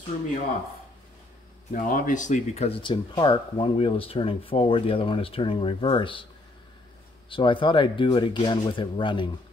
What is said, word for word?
threw me off. Now obviously because it's in park, one wheel is turning forward, the other one is turning reverse. So I thought I'd do it again with it running.